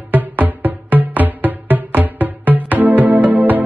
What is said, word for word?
(no speech)